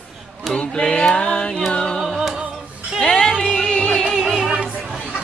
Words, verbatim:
Cumpleaños.